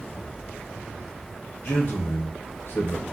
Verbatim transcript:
Gentlemen, said Matt.